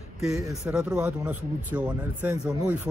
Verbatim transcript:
che sarà trovata una soluzione, nel senso noi